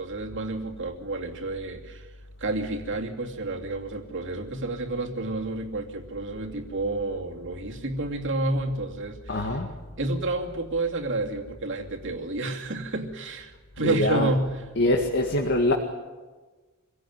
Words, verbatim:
Entonces es más enfocado como al hecho de calificar y cuestionar, digamos, el proceso que están haciendo las personas sobre cualquier proceso de tipo logístico en mi trabajo. Entonces Ajá. es un trabajo un poco desagradecido porque la gente te odia. Pero Ya. Y es, es siempre la-